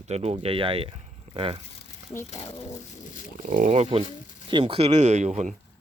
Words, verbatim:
ตัวลูกใหญ่ๆอ่ะมีแต่ลูกโอ้ยคุณทิ่มคือลืออยู่คุณ